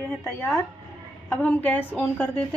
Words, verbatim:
हैं तैयार। अब हम गैस ऑन कर देते हैं।